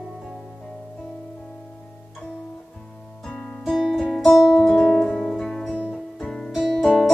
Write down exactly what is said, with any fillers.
(no speech)